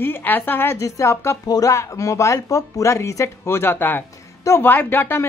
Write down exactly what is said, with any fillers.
ही ऐसा है जिससे आपका पूरा मोबाइल पर पूरा रीसेट हो जाता है। तो वाइप डाटा में